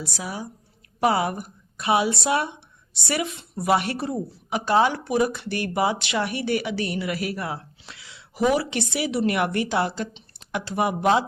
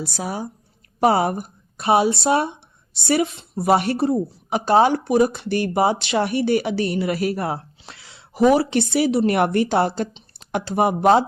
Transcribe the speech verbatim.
ਖਾਲਸਾ ਭਾਵ ਖਾਲਸਾ ਸਿਰਫ ਵਾਹਿਗੁਰੂ ਅਕਾਲ ਪੁਰਖ ਦੀ ਬਾਦਸ਼ਾਹੀ ਦੇ ਅਧੀਨ ਰਹੇਗਾ। ਹੋਰ ਕਿਸੇ ਦੁਨਿਆਵੀ ਤਾਕਤ ਅਥਵਾ ਬਾਦ